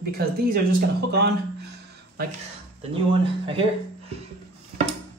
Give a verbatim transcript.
because these are just gonna hook on like the new one right here.